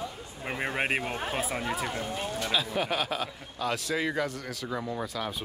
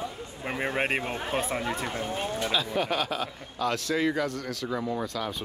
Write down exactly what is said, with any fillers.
When we're ready, we'll post on YouTube and let everyone know. uh, say your guys' Instagram one more time. So